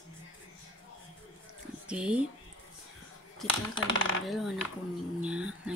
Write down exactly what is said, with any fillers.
Oke, kita akan mengambil warna kuningnya. Nah,